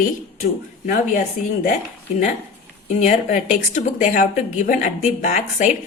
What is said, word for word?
True. Now we are seeing that in a in your uh, textbook they have to given at the back side